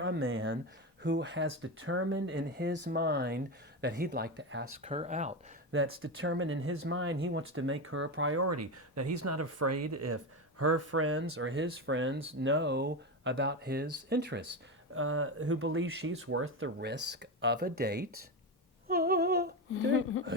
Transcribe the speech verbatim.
a man who has determined in his mind that he'd like to ask her out. That's determined in his mind he wants to make her a priority. That he's not afraid if her friends or his friends know about his interests. Uh, who believes she's worth the risk of a date. Oh, date.